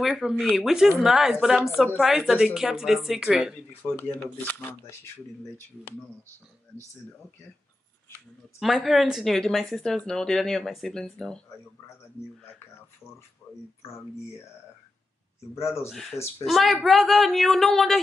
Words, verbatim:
away from me, which is nice, but I'm surprised that they kept it a secret. Before the end of this month that she shouldn't let you know. So and you said, okay. My parents knew. Did my sisters know? Did any of my siblings know? Uh, your brother knew, like uh, for, for probably. Uh, your brother was the first person. My brother knew. No wonder.